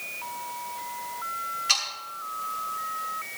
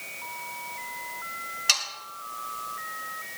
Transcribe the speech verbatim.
(no speech)